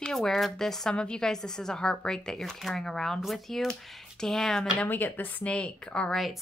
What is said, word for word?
be aware of this. Some of you guys, this is a heartbreak that you're carrying around with you. Damn, and then we get the snake. All right,